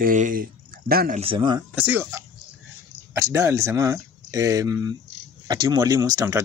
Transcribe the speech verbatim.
eh, Dan alisema sio ati Dan alisema eh, ati mwalimu sitamtaja